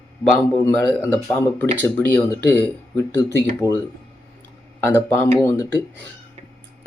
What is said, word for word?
பாம்பு மேலே அந்த பாம்பை பிடிச்ச பிடியை வந்துட்டு விட்டு தூக்கி போடுது. அந்த பாம்பும் வந்துட்டு